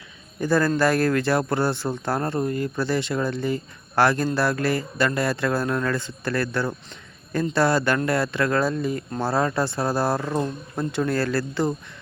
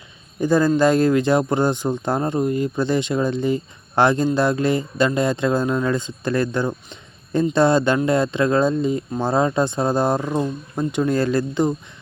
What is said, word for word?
ಇದರಿಂದಾಗಿ ವಿಜಾಪುರದ ಸುಲ್ತಾನರು ಈ ಪ್ರದೇಶಗಳಲ್ಲಿ ಆಗಿಂದಾಗಲೇ ದಂಡಯಾತ್ರೆಗಳನ್ನು ನಡೆಸುತ್ತಲೇ ಇದ್ದರು. ಇಂತಹ ದಂಡಯಾತ್ರೆಗಳಲ್ಲಿ ಮರಾಠ ಸರದಾರರು ಮುಂಚೂಣಿಯಲ್ಲಿದ್ದು